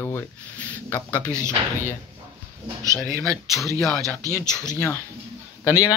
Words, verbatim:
वो कप कपी सी छूट रही है, शरीर में छुरियाँ आ जाती हैं, छुरियाँ गंदी